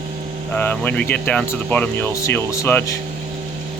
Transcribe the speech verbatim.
Um, when we get down to the bottom, you'll see all the sludge.